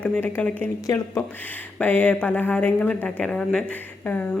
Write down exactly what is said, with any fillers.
ഉണ്ടാക്കുന്നതിനേക്കാളൊക്കെ എനിക്ക് എളുപ്പം പലഹാരങ്ങൾ ഉണ്ടാക്കാനാണ്.